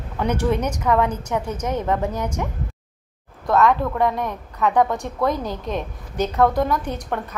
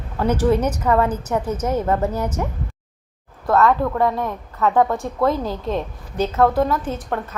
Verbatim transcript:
અને જોઈને જ ખાવાની ઈચ્છા થઈ જાય એવા બન્યા છે. તો આ ઢોકળાને ખાધા પછી કોઈ નહીં કે દેખાવ તો નથી જ, પણ